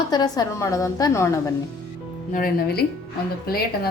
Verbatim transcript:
ಯಾವ ಥರ ಸರ್ವ್ ಮಾಡೋದು ಅಂತ ನೋಡೋಣ ಬನ್ನಿ. ನೋಡಿ ನಾವಿಲ್ಲಿ ಒಂದು ಪ್ಲೇಟನ್ನು